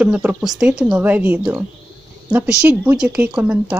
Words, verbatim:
щоб не пропустити нове відео. Напишіть будь-який коментар.